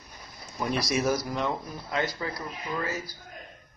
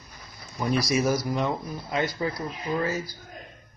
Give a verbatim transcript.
When you see those mountain icebreaker parades,